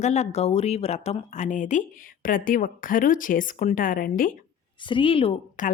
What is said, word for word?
మంగళ గౌరీ వ్రతం అనేది ప్రతి ఒక్కరూ చేసుకుంటారండి. స్త్రీలు కల